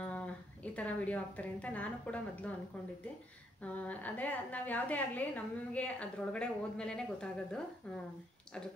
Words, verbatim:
ಈ ಥರ ವಿಡಿಯೋ ಹಾಕ್ತಾರೆ ಅಂತ ನಾನು ಕೂಡ ಮೊದಲು ಅಂದ್ಕೊಂಡಿದ್ದೆ. ಅದೇ ನಾವು ಯಾವುದೇ ಆಗಲಿ ನಮಗೆ ಅದರೊಳಗಡೆ ಹೋದ್ಮೇಲೆ ಗೊತ್ತಾಗೋದು ಅದ್ರ